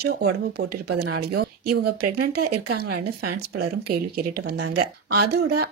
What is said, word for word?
உடம்பு போட்டிருப்பதனாலையும் இவங்க பிரெக்னெண்டா இருக்காங்களான்னு ஃபேன்ஸ் பலரும் கேள்வி கேட்டுட்டு வந்தாங்க. அதோட